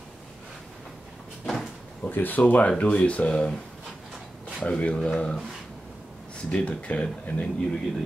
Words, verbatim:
Okay, so what I do is uh, I will uh, sedate the cat and then irrigate the